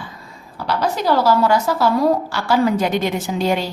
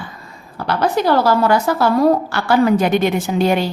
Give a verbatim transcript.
Gak apa-apa sih kalau kamu rasa kamu akan menjadi diri sendiri.